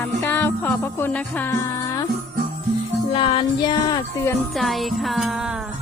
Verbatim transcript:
สามเก้าขอบพระคุณนะคะหลานย่าเตือนใจค่ะ